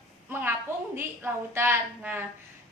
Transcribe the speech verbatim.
mengapung di lautan. Nah,